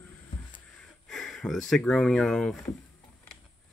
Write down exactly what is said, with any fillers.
with a Sig Romeo